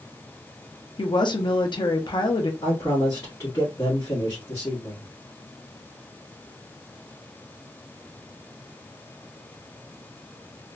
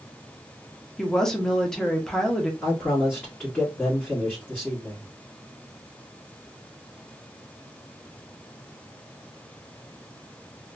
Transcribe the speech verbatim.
He was a military pilot. I promised to get them finished this evening.